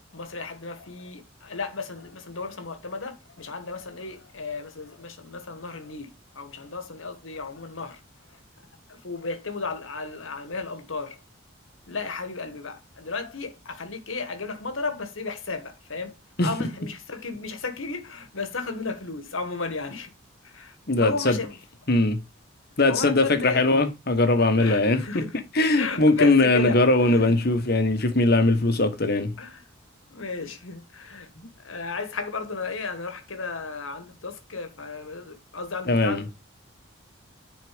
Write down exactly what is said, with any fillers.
مصر لحد ما في لا مثلا مثلا دوله مثلا معتمده مش عندها مثلا ايه آه مثلا مثلا نهر النيل، او مش عندها اصلا قصدي عموما نهر، وبيعتمدوا على على على مياه الامطار. لا يا حبيب قلبي بقى دلوقتي اخليك ايه اجيب لك مطره بس ايه بحساب بقى، فاهم؟ اه مش حساب كبير مش حساب كبير بس اخد منك فلوس عموما يعني. ده تصدق امم لا تصدق فكرة حلوة، هجرب اعملها يعني. ممكن نجرب ونبقى نشوف يعني نشوف مين اللي عامل فلوس اكتر يعني. ماشي. آه عايز حاجة برضه انا ايه انا اروح كده عندي تاسك، قصدي عندي تمام.